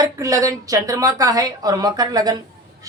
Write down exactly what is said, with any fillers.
लगन चंद्रमा का है और मकर लगन